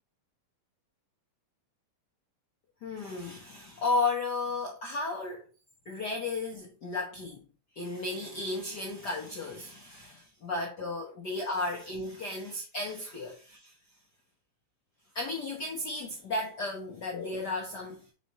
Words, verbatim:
Or uh, how red is lucky in many ancient cultures, but uh, they are intense elsewhere. I mean, you can see it's that um, that there are some